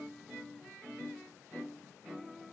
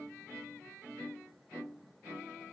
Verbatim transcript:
(no speech)